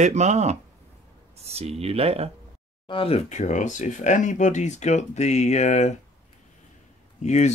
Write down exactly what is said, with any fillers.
it more. See you later. But of course, if anybody's got the uh, user